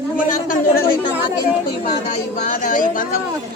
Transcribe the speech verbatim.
ఈ బాధ ఈ బాధ ఈ బంధం